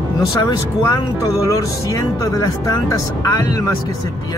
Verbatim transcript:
No sabes cuánto dolor siento de las tantas almas que se pierden.